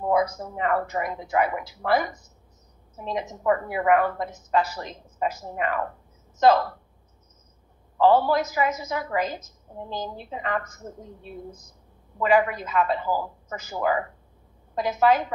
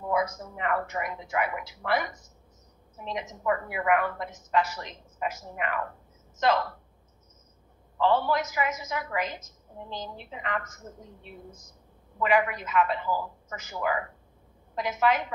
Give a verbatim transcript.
more so now during the dry winter months. I mean, it's important year-round, but especially, especially now. So, all moisturizers are great, and I mean, you can absolutely use whatever you have at home, for sure. But if I